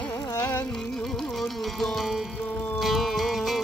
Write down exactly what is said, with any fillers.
nur doğdu.